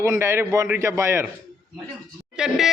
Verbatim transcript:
direct boundary क्या बाहर